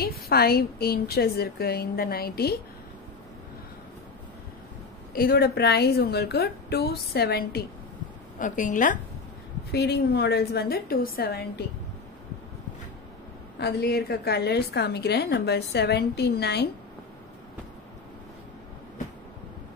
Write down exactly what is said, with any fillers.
five inches இருக்கு இந்த nightie. இதோட price உங்களுக்கு two seventy. ஓகேங்களா? ஃபீடிங் மாடல்ஸ் வந்து two seventy. அதுலயே இருக்க கலர்ஸ் காமிக்கிறேன். Number seventy-nine,